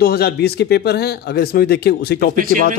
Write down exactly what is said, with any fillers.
दो हज़ार बीस के पेपर हैं, अगर इसमें भी देखिए उसी टॉपिक के बाद